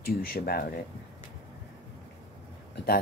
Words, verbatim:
douche about it. But that's